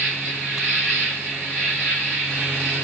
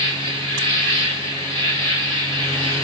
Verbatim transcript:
(no speech)